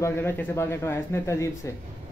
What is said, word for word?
भागेगा कैसे भागेगा, ऐसे तजीब से